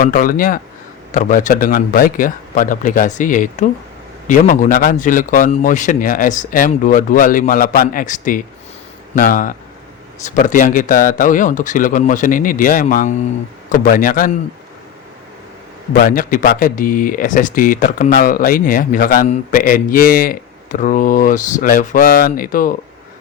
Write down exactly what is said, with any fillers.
kontrolnya terbaca dengan baik ya pada aplikasi, yaitu dia menggunakan Silicon Motion ya S M dua dua lima delapan X T. Nah, seperti yang kita tahu ya, untuk Silicon Motion ini dia emang kebanyakan banyak dipakai di S S D terkenal lainnya ya, misalkan P N Y, terus Eleven, itu